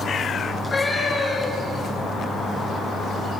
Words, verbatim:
(no speech)